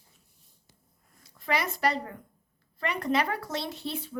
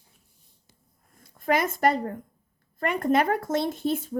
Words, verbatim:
Frank's bedroom. Frank never cleaned his room.